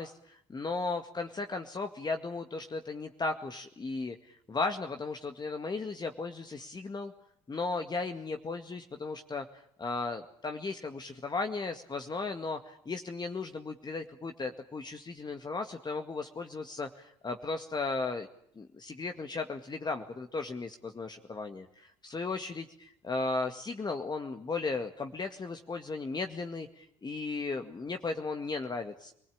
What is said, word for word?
есть, но в конце концов, я думаю, то, что это не так уж и важно, потому что вот, например, мои друзья пользуются Signal, но я им не пользуюсь, потому что, а, там есть как бы шифрование сквозное, но если мне нужно будет передать какую-то такую чувствительную информацию, то я могу воспользоваться, а, просто, м, секретным чатом "Телеграма", который тоже имеет сквозное шифрование. В свою очередь, а, Signal, он более комплексный в использовании, медленный, и мне поэтому он не нравится.